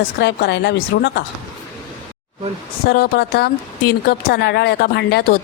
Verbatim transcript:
Subscribe करायला विसरू नका. सर्वप्रथम तीन कप चणा डाळ एका भांड्यात